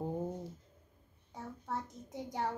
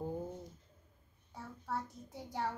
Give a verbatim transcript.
তাও পার্টিতে যাও